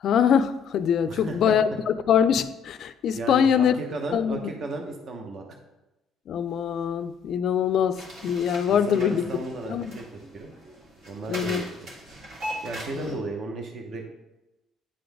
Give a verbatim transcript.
Ha, hadi ya, çok bayağı fark varmış. Yani İspanya neresi? A K K'dan A K K'dan İstanbul'a. Aman inanılmaz. Yani vardır bir İnsanlar bildiğim İstanbul'dan ama. hareket yapıyor. Onlar şey Evet. yapıyor. Ya şeyden dolayı onun eşi re-